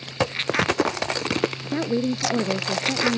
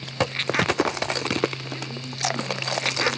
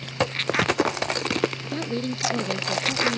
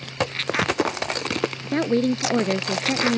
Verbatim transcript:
Not waiting for orders will set me